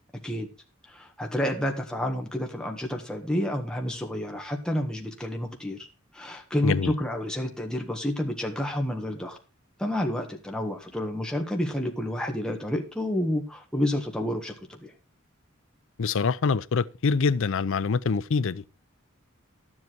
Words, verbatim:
أكيد. هتراقب بقى تفاعلهم كده في الأنشطة الفردية أو المهام الصغيرة حتى لو مش بيتكلموا كتير. كلمة جميل. شكر أو رسالة تقدير بسيطة بتشجعهم من غير ضغط. فمع الوقت التنوع في طرق المشاركة بيخلي كل واحد يلاقي طريقته و- وبيظهر تطوره بشكل طبيعي. بصراحة أنا باشكرك كتير جدًا على المعلومات المفيدة دي.